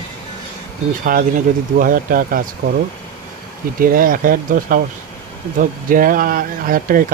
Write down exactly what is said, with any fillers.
তুমি সারাদিনে যদি দু হাজার টাকা কাজ করো, কি দেড় এক হাজার দশ ধর দেড় হাজার টাকায়